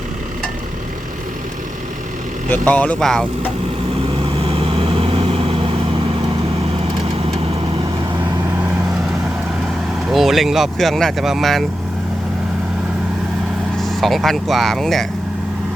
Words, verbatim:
จะต่อหรือเปล่าโอ้เร่งรอบเครื่องน่าจะประมาณ สองพัน กว่ามั้งเนี่ย